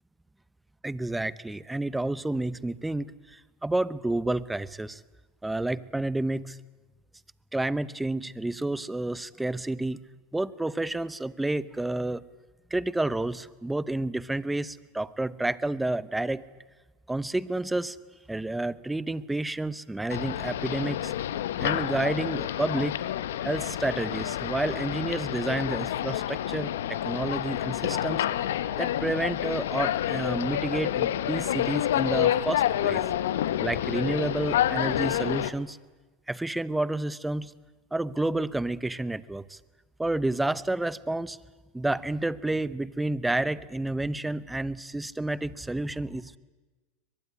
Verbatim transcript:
Exactly, and it also makes me think about global crises uh, like pandemics, climate change, resource uh, scarcity. Both professions uh, play uh, critical roles, both in different ways. Doctor tackle the direct consequences, uh, treating patients, managing epidemics, and guiding public health strategies, while engineers design the infrastructure, technology, and systems that prevent uh, or uh, mitigate these cities in the first place, like renewable energy solutions, efficient water systems, or global communication networks. For disaster response, the interplay between direct intervention and systematic solution is